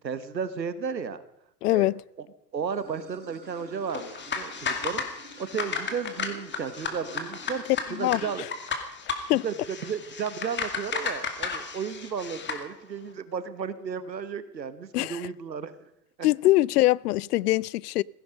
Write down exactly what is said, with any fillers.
telsizden söylediler ya. Evet. O, o ara başlarında bir tane hoca var. Çocukların. O telsizden duyulmuş yani. Çocuklar duymuşlar. Şuradan bize alır. Çocuklar bize, bize, bize, bize anlatıyorlar ama yani oyun gibi anlatıyorlar. Hiç kimse panik panikleyen falan yok yani. Biz gibi uyudular. Ciddi bir şey yapma. İşte gençlik şey.